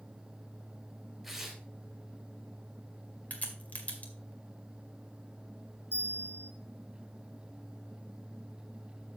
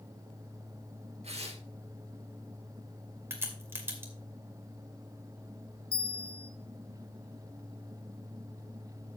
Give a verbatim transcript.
(no speech)